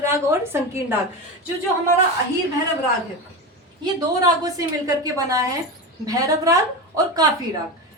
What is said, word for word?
राग और संकीर्ण राग। जो जो हमारा अहीर भैरव राग है, ये दो रागों से मिलकर के बना है, भैरव राग और काफी राग।